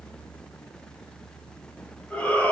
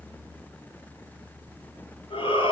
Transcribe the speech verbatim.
(no speech)